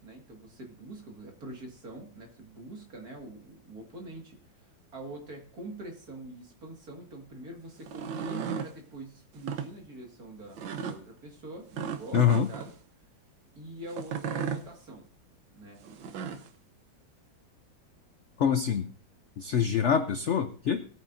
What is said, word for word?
né? Então você busca a projeção, né? Você busca, né, o, o oponente. A outra é compressão e expansão. Então primeiro você comprime para depois explodir na direção da, da outra pessoa. Uhum. Caso, e a outra é a rotação, né? Como assim? Você girar a pessoa? O quê?